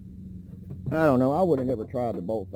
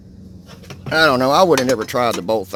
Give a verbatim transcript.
I don't know. I would have never tried the bolt